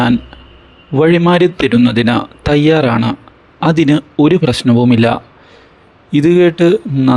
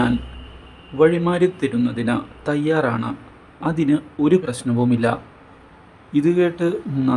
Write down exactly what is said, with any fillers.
ഞാൻ വഴിമാറി തരുന്നതിന് തയ്യാറാണ്. അതിന് ഒരു പ്രശ്നവുമില്ല. ഇത് കേട്ട്